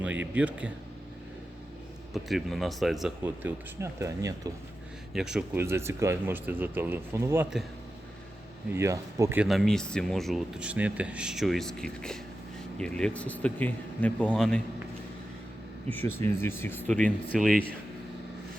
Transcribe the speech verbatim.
бірки. Потрібно на сайт заходити і уточняти, а ні, то якщо когось зацікавить, можете зателефонувати. Я поки на місці можу уточнити, що і скільки. Є Lexus такий непоганий. І щось він зі всіх сторін цілий.